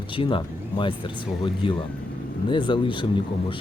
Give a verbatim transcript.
Хлопчина, майстер свого діла, не залишив нікому